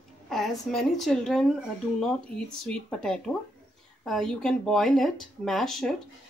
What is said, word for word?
As many children uh, do not eat sweet potato, uh, you can boil it, mash it,